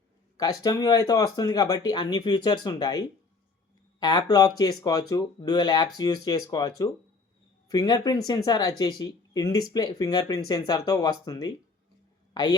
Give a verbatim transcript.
Custom view అయితే వస్తుంది కాబట్టి అన్ని ఫీచర్స్ ఉంటాయి. యాప్ లాక్ చేసుకోవచ్చు, డ్యూయల్ యాప్స్ యూజ్ చేసుకోవచ్చు. ఫింగర్ ప్రింట్ సెన్సార్ వచ్చేసి ఇన్ డిస్ప్లే ఫింగర్ ప్రింట్ సెన్సార్తో వస్తుంది.